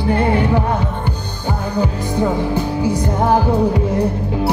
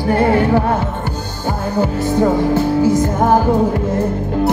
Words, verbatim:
Nema, ajmo bistro i Zagorje.